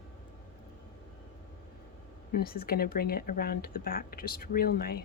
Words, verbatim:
And this is going to bring it around to the back just real nice.